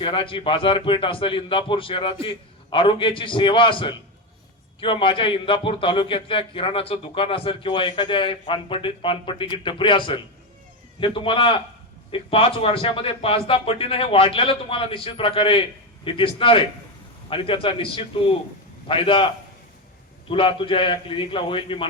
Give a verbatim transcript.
शहराची बाजारपेठ असेल, इंदापूर शहराची आरोग्याची सेवा असेल, किंवा माझ्या इंदापूर तालुक्यातल्या किराणाचं दुकान असेल, किंवा एखाद्या पानपट्टी पानपट्टीची टपरी असेल, हे तुम्हाला एक पाच वर्षामध्ये पाच दहा पटीने हे वाढलेलं तुम्हाला निश्चित प्रकारे हे दिसणार आहे. आणि त्याचा निश्चित तू फायदा तुला तुझ्या या क्लिनिकला होईल. मी